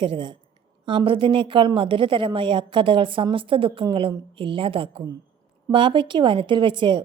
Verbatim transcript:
വരുത്തരുത്. അമൃതിനേക്കാൾ മധുരതരമായ കഥകൾ സമസ്ത ദുഃഖങ്ങളും ഇല്ലാതാക്കും. ബാബയ്ക്ക് വനത്തിൽ വെച്ച്